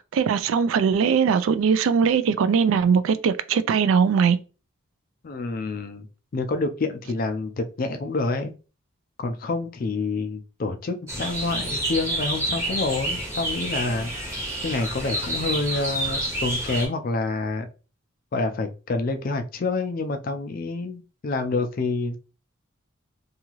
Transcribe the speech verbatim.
Thế là xong phần lễ, giả dụ như xong lễ thì có nên làm một cái tiệc chia tay nào không mày? Ừm, nếu có điều kiện thì làm tiệc nhẹ cũng được ấy, còn không thì tổ chức dã ngoại riêng ngày hôm sau cũng ổn. Tao nghĩ là cái này có vẻ cũng hơi ờ, tốn kém, hoặc là gọi là phải cần lên kế hoạch trước ấy, nhưng mà tao nghĩ làm được thì